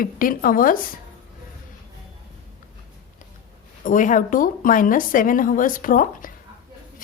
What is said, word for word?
fifteen hours. We have to minus seven hours from